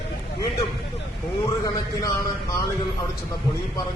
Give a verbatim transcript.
വീണ്ടും നൂറുകണക്കിനാണ് ആളുകൾ അവിടെ ചെന്നപ്പോൾ ഈ പറഞ്ഞ